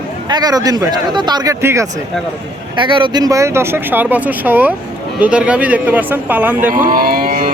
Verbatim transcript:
এগারো দিন বয়স, তো টার্গেট ঠিক আছে। এগারো দিন এগারো দিন বয়স দর্শক, ষাট বছর সহ দুধের গাভী দেখতে পাচ্ছেন। পালান দেখুন।